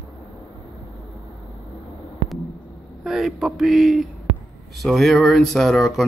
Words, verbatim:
Hey puppy. So here we're inside our